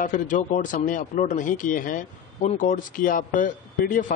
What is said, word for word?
या फिर जो कोड्स हमने अपलोड नहीं किए हैं उन कोड्स की आप पीडीएफ